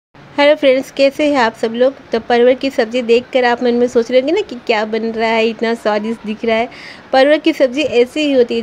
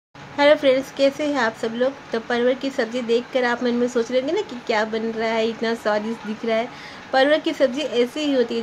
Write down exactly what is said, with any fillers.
Hello friends, कैसे हैं आप सब लोग। तो परवल की सब्ज़ी देखकर आप मन में सोच रहे होंगे ना कि क्या बन रहा है, इतना स्वादिष्ट दिख रहा है। परवल की सब्ज़ी ऐसी ही होती है